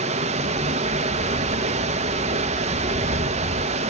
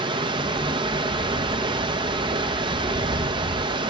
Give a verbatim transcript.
(no speech)